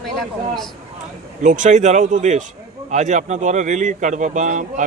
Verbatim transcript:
લોકશાહી ધરાવતો દેશ આજે આપના દ્વારા રેલી કાઢવામાં